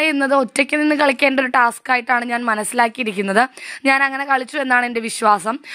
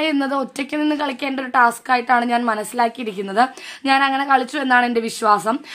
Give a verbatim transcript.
എന്നത് ഒറ്റയ്ക്ക് നിന്ന് കളിക്കേണ്ട ഒരു ടാസ്ക് ആയിട്ടാണ് ഞാൻ മനസ്സിലാക്കിയിരിക്കുന്നത്. ഞാൻ അങ്ങനെ കളിച്ചു എന്നാണ് എന്റെ വിശ്വാസം.